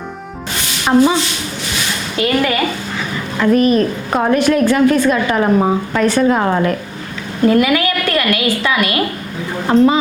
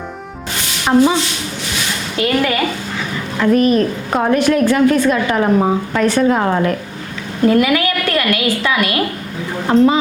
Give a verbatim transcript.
అమ్మా ఏందే? అది కాలేజ్లో ఎగ్జామ్ ఫీజు కట్టాలమ్మా, పైసలు కావాలి. నిన్ననే చెప్తే కానీ ఇస్తానే. అమ్మా